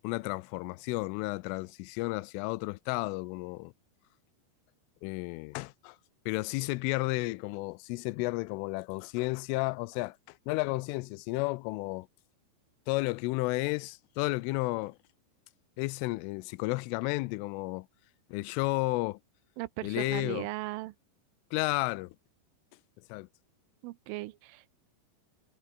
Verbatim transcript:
una transformación, una transición hacia otro estado, como, eh, pero sí se pierde como, sí se pierde como la conciencia, o sea, no la conciencia, sino como todo lo que uno es, todo lo que uno es en- en- psicológicamente, como el yo, La el ego, personalidad. claro, exacto. Ok.